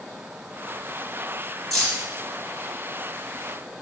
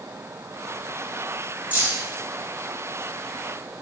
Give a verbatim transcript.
(no speech)